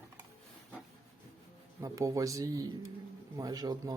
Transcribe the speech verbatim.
На повазі майже одно